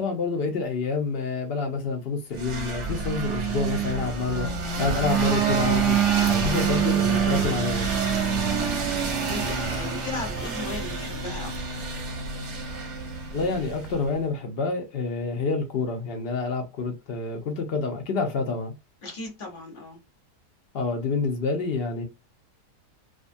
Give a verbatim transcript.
طبعًا برضه بقية الأيام بالعب مثلًا في نُص اليوم، في صلاة الأسبوع مثلًا ألعب مرّة، ساعات ألعب مرّة كده عادي، فالدنيا برضه بتتبدل عليَّ. أنت بتلعب إيه الهواية اللي بتحبها أكتر؟ والله يعني أكتر هواية أنا باحبها آآ هي الكورة، يعني إن أنا ألعب كورة كرة القدم، أكيد عارفاها طبعًا. أكيد طبعًا، آه. آه، دي بالنسبة لي يعني